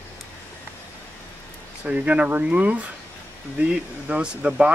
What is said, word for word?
So you're going to remove the those the bottom